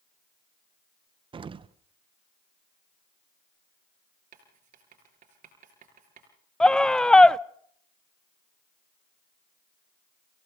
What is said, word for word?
(no speech)